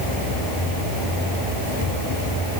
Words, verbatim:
(no speech)